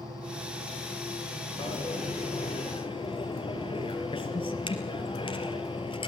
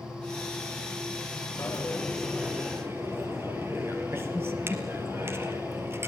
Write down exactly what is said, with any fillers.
(no speech)